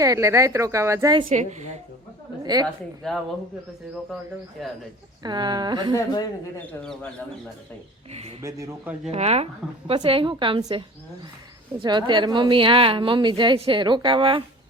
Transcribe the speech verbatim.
એટલે રાત રોકાવા જાય છે. હા પછી શું કામ છે? અત્યારે મમ્મી હા મમ્મી જાય છે રોકાવા.